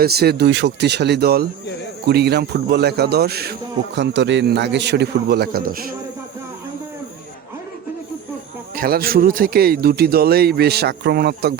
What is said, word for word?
রয়েছে দুই শক্তিশালী দল, কুড়িগ্রাম ফুটবল একাদশ, পক্ষান্তরে নাগেশ্বরী ফুটবল একাদশ। খেলার শুরু থেকেই দুটি দলেই বেশ আক্রমণাত্মক